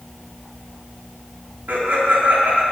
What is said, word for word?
(no speech)